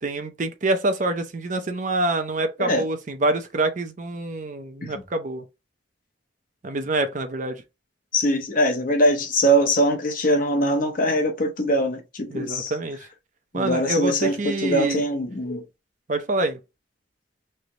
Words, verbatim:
Tem, tem que ter essa sorte, assim, de nascer numa, numa época É, boa, assim. Vários craques num, numa época boa. Na mesma época, na verdade. sim, sim. É, isso é verdade. Só, só um Cristiano Ronaldo não carrega Portugal, né? Tipo isso. Exatamente. Mano, Embora a eu vou ter seleção de Portugal que... tenha um, um- Pode falar aí.